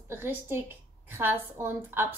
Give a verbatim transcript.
richtig krass und absolut